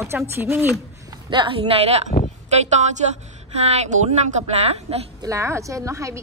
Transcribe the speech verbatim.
một trăm chín mươi nghìn. Đây ạ, hình này đây ạ. Cây to chưa? hai, bốn, năm cặp lá. Đây, cái lá ở trên nó hay bị